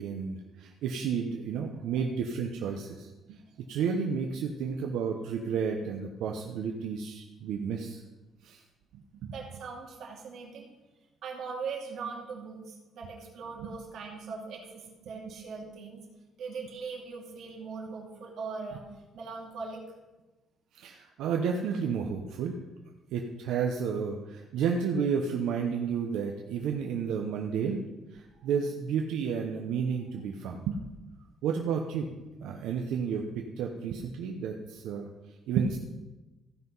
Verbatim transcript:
in if she you know made different choices. It really makes you think about regret and the possibilities we miss. That sounds fascinating. I'm always drawn to books that explore those kinds of existential themes. Did it leave you feel more hopeful or uh, melancholic? Uh, definitely more hopeful. It has a gentle way of reminding you that even in the mundane, there's beauty and meaning to be found. What about you? Uh, anything you've picked up recently that's uh, even